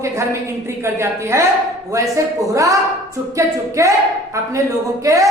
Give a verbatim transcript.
के घर में एंट्री कर जाती है, वैसे कोहरा चुपके चुपके अपने लोगों के